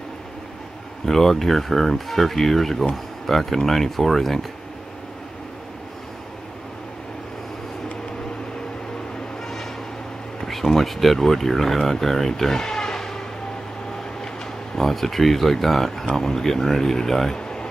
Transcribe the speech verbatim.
I logged here for a fair few years ago, back in ninety-four, I think. There's so much dead wood here. Look at that guy right there. Lots of trees like that. That one's getting ready to die.